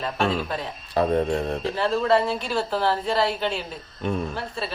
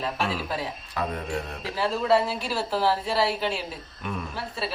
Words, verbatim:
അപ്പൊ അതിൽ പറയാം. പിന്നെ അതുകൂടാ ഞങ്ങൾക്ക് ഇരുപത്തി ഒന്നാം തീയതി ചെറായി കളിയുണ്ട്, മത്സര